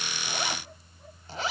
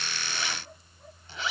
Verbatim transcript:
(no speech)